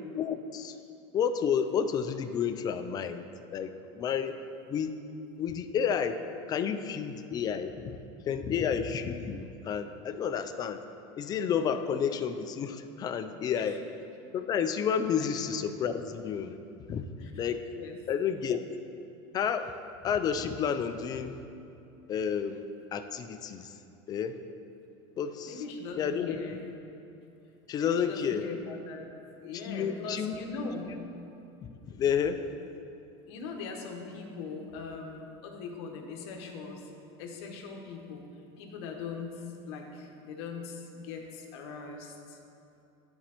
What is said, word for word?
what what was what was really going through our mind? Like my with with the A I, can you feel the A I? Can A I feel you? And I don't understand. Is there love and connection between her and A I? Sometimes human beings used to surprise you. Like Yes. I don't get how how does she plan on doing um activities? Eh? But Maybe she yeah, I doesn't don't care. she Maybe she doesn't doesn't care care. about that. Yeah, She she because you know, eh? you know, there are some people, um, what do they call them? Asexuals, asexual people, people that don't like, they don't get aroused